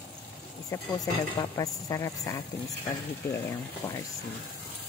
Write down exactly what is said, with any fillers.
Isa po sa nagpapasarap sa ating spaghetti ay ang parsley.